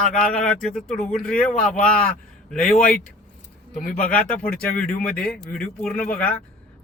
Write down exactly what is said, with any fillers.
तिथं तुडवून रे बाबा, लय वाईट. तुम्ही बघा आता पुढच्या व्हिडिओ मध्ये, व्हिडिओ पूर्ण बघा.